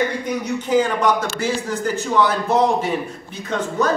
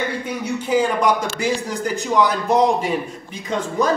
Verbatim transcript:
everything you can about the business that you are involved in, because one